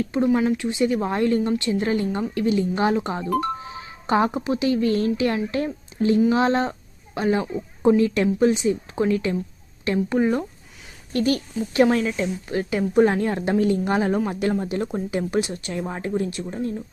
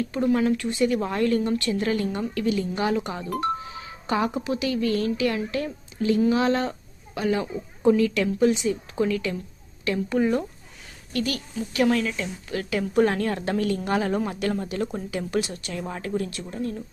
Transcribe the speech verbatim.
ఇప్పుడు మనం చూసేది వాయులింగం, చంద్రలింగం. ఇవి లింగాలు కాదు, కాకపోతే ఇవి ఏంటి అంటే లింగాల అలా కొన్ని టెంపుల్స్ కొన్ని టెం టెంపుల్లో ఇది ముఖ్యమైన టెంపుల్ టెంపుల్ అని అర్థం. ఈ లింగాలలో మధ్యలో మధ్యలో కొన్ని టెంపుల్స్ వచ్చాయి, వాటి గురించి కూడా నేను